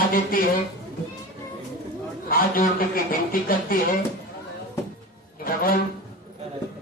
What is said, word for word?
देती है, हाथ जोड़ करके विनती करती है कि भगवान